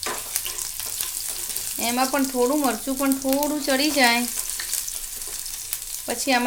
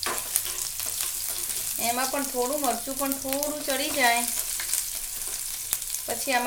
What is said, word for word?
એમાં પણ થોડું મરચું પણ થોડું ચડી જાય પછી આમાં